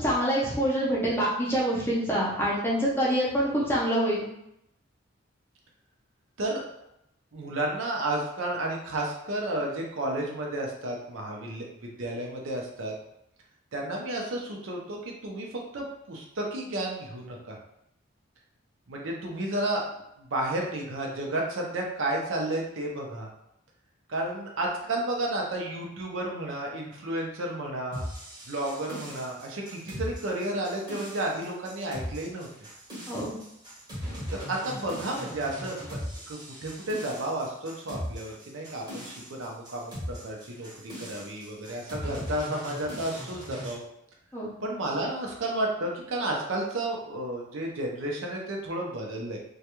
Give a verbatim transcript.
चांगला एक्सपोजर भेटेल बाकीच्या गोष्टींचा आणि त्यांचं करिअर पण खूप चांगलं होईल. तर मुलांना आजकाल आणि खासकर अ, जे कॉलेजमध्ये असतात, महाविद्या विद्यालयामध्ये असतात, त्यांना मी असं सुचवतो, की तुम्ही फक्त पुस्तकी ज्ञान घेऊ नका. म्हणजे तुम्ही जरा बाहेर निघा, जगात सध्या काय चाललंय ते बघा. कारण आजकाल बघा ना, आता यूट्यूबर म्हणा, इन्फ्लुएन्सर म्हणा, ब्लॉगर म्हणा, असे कितीतरी करियर आले ते म्हणजे आधी लोकांनी ऐकलेही नव्हते. हो. तर आता बघा म्हणजे असं क कुठे-कुठे दबाव असतोच हो आपल्यावरती नाही का, आपण शिकून अमुक-अमुक प्रकारची नोकरी करावी वगैरे असा घरचा समाजाचा असतोच दबाव. हो. पण मला आजकाल वाटतं, की कारण आजकालचं अ, जे जनरेशन आहे ते थोडं बदललंय.